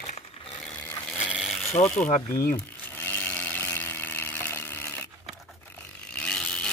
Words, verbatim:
Solta o rabinho.